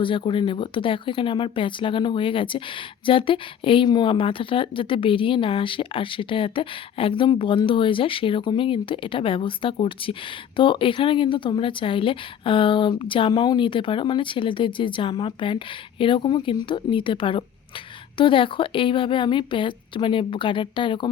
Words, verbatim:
সোজা করে নেব। তো দেখো এখানে আমার প্যাচ লাগানো হয়ে গেছে, যাতে এই মাথাটা যাতে বেরিয়ে না আসে আর সেটা যাতে একদম বন্ধ হয়ে যায় সেরকমই কিন্তু এটা ব্যবস্থা করছি। তো এখানে কিন্তু তোমরা চাইলে জামাও নিতে পারো, মানে ছেলেদের যে জামা প্যান্ট এরকমও কিন্তু নিতে পারো। তো দেখো এইভাবে আমি প্যাচ মানে গার্ডারটা এরকম